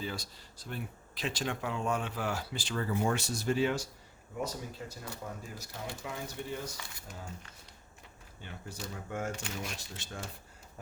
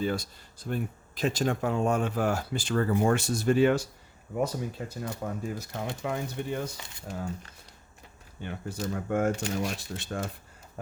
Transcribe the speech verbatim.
videos. So I've been catching up on a lot of uh, Mister Rigor Mortis's videos. I've also been catching up on Davis Comic Finds videos, um, you know, because they're my buds and I watch their stuff.